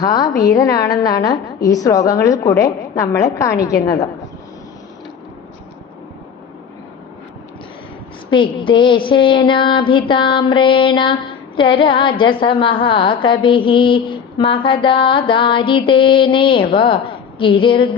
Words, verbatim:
മഹാവീരനാണെന്നാണ് ഈ ശ്ലോകങ്ങളിൽ കൂടെ നമ്മളെ കാണിക്കുന്നത്. സ്നിഗ്ധേശേനാഭിതാമ്രേണ രരാജസമഹാകവിഃ മഹദാദാരിതേനേവ ഗിരിർഗ